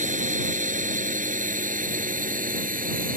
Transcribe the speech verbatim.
(no speech)